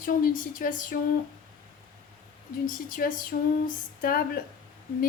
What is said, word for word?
d'une situation, d'une situation stable mais